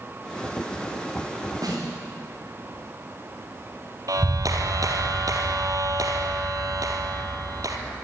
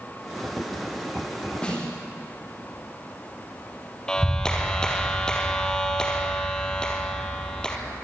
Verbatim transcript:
(no speech)